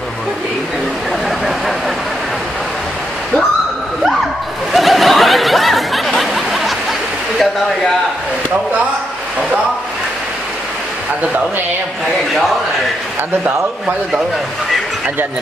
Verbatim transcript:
Cái cho tao này kìa. Không có. Không có. Anh tin tưởng em. Hai cái chó này. Anh tin tưởng, phải tin tưởng này. Anh cho anh nhìn.